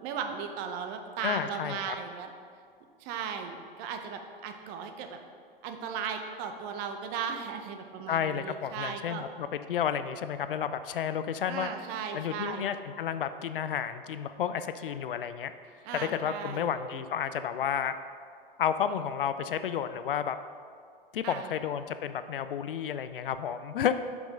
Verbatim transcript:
ไม่หวังดีต่อเรา แล้วตาอาม เรามา ใช่ครับ อะไรอย่างเงี้ย ใช่ ก็อาจจะแบบ อาจก่อให้เกิดแบบอันตรายต่อตัวเราก็ได้ อะไรแบบประใชมา่ณนเัล้ยครน ับผม ใช่ อย่างเช่กน แบบ็ เราไปเที่ยว อะไรอย่างงี้ ใช่ไหมครับ แล้วเราแบบแชร์โลเคชันอา ว่า ใชฉันอยู่่ ที่เนี้ย ๆ ฉันกำลังแบบกินอาหาร กินแบบพวกไอศกรีมอยู่ อะไรอย่างเงี้ย อแต่า ถ้าเกิดใชว่าคุณไม่ห่ วังดี เขาอาจจะแบบว่าเอาข้อมูลของเราไปใช้ประโยชน์ หรือว่าแบบ ที่ผอมเคยโดา นจะเป็นแบบแนวบุลลี อะไรอย่างเงี้ยครับผม